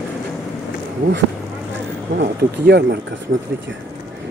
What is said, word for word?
А, тут ярмарка, смотрите.